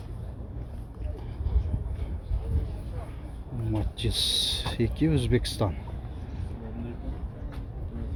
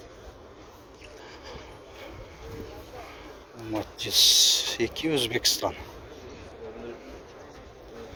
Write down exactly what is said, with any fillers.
Матчіс. Який Узбекистан?